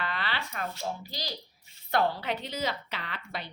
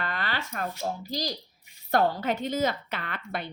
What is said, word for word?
ชาวกองที่สองใครที่เลือกการ์ดใบ